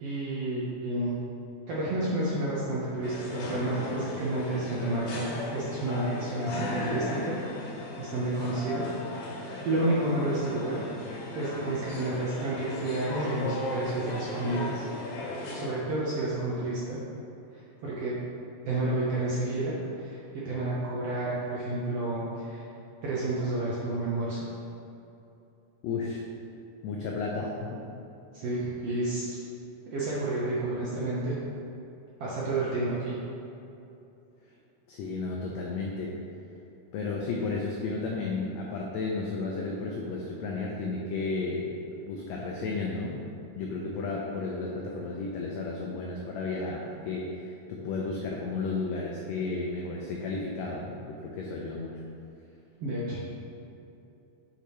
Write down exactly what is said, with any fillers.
E, cara, que lanchonete me bastante per questo stasera? Cosa ti ricordi di mangiato? Questa c'è una ristorante turistica bastante conocida. Lo único molesto es que tienes que tener bastante cuidado con los precios de las comidas, sobre todo si vas como turista, porque te van a ubicar enseguida y te van a cobrar, por ejemplo, trescientos dólares por un almuerzo. Ush, mucha plata. Sí, y es, es algo ridículo, honestamente. Pasa todo el tiempo aquí. Sí, no, totalmente. Pero sí, por eso es que uno también, aparte de no solo hacer el presupuesto y planear, tiene que buscar reseñas, ¿no? Yo creo que por, a- por eso las plataformas digitales ahora son buenas para viajar, porque tú puedes buscar como los lugares que mejor esté calificado. Yo creo que eso ayuda mucho. De hecho.